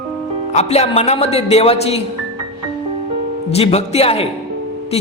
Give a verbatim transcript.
आपल्या मनामध्ये देवाची जी भक्ती आहे